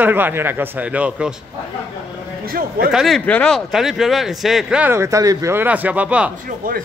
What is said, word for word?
El baño, una cosa de locos. Está limpio, ¿no? Está limpio el baño. Sí, claro que está limpio. Gracias, papá.